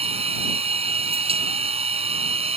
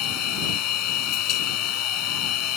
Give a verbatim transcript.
(no speech)